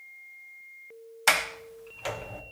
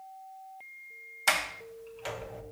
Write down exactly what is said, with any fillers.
(no speech)